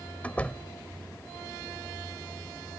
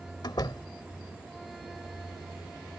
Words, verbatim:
(no speech)